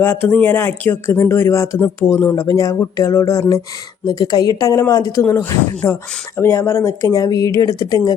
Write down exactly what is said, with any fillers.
ഭാഗത്തുനിന്ന് ഞാൻ ആക്കി വെക്കുന്നുണ്ട്, ഒരു ഭാഗത്തുനിന്ന് പോകുന്നുണ്ട്. അപ്പോൾ ഞാൻ കുട്ടികളോട് പറഞ്ഞ് നിൽക്ക് കൈയിട്ട് അങ്ങനെ മാന്തി തിന്നണോ കേട്ടോ. അപ്പോൾ ഞാൻ പറഞ്ഞു നിൽക്ക് ഞാൻ വീഡിയോ എടുത്തിട്ട് ഇങ്ങ